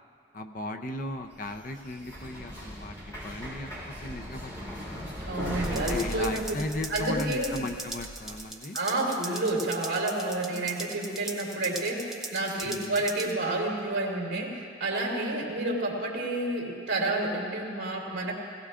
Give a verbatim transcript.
ఆ బాడీలో క్యాలరీస్ నిండిపోయి అసలు వాటిని పనులు జేయకపోతే నిద్ర పట్టదండి. మరి అవునండి. ఇలా ఎక్సర్సైజ్ చేస్తే గూడా అందుకే నిద్ర మంచిగా పడతదా మళ్ళీ? ఆ! ఫుల్లు చాలా బాగా నేనైతే జిమ్‌కెళ్ళినప్పుడైతే నా స్లీప్ క్వాలిటీ బాగా ఇంప్రూవ్ అయిందండి. అలానే మీరు ఒకప్పటి తరాలు అంటే మా మన